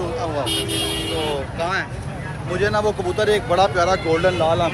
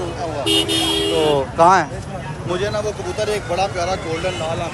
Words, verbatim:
तो कहाँ है? मुझे ना वो कबूतर एक बड़ा प्यारा गोल्डन लाल